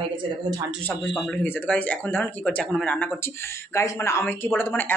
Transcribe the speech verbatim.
হয়ে গেছে, দেখো ঝাঁঝু সব কিছু কমপ্লিট হয়ে গেছে। তো গাইজ এখন দেখুন কী করছি, এখন আমি রান্না করছি গাইজ। মানে আমি কী বলতো, মানে